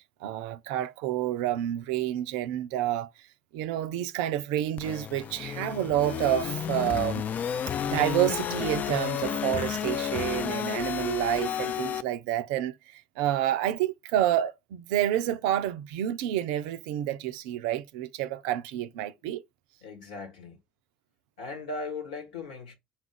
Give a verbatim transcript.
uh, Karakoram range, and uh, you know these kind of ranges which have a lot of um, diversity in terms of forestation and animal life and things like that. And uh, I think uh, there is a part of beauty in everything that you see, right? Whichever country it might be. Exactly. And I would like to mention